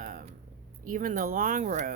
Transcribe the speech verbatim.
um, even the long road